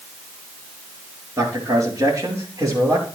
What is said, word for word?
Doctor Carr's objections, his reluctance.